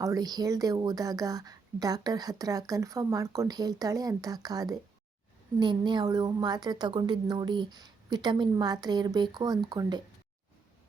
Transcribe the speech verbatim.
ಅವಳು ಹೇಳದೆ ಹೋದಾಗ ಡಾಕ್ಟರ್ ಹತ್ರ ಕನ್ಫರ್ಮ್ ಮಾಡ್ಕೊಂಡು ಹೇಳ್ತಾಳೆ ಅಂತ ಕಾದೆ. ನಿನ್ನೆ ಅವಳು ಮಾತ್ರೆ ತಗೊಂಡಿದ್ದು ನೋಡಿ ವಿಟಮಿನ್ ಮಾತ್ರೆ ಇರಬೇಕು ಅಂದ್ಕೊಂಡೆ.